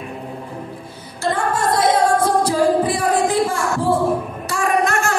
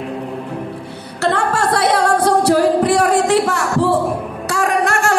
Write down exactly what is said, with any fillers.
Kenapa saya langsung join priority Pak Bu?